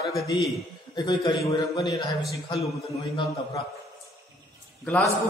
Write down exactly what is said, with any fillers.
गदी अखोई करी ओइरमगनी हाइबसी खल्लुबदन नोई ngam tabra glass